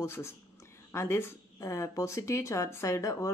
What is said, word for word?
forces, and this uh, positive charge side or